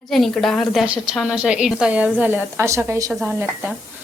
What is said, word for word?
ज्यानीकडे अर्ध्या अशा छान अशा इड तयार झाल्यात, अशा काहीशा झाल्यात त्या